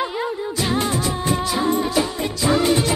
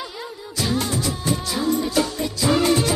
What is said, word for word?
ಹುಡುಗ